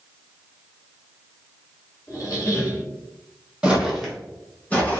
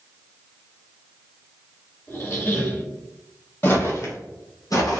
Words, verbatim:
(no speech)